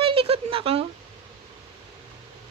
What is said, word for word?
May likod na ko.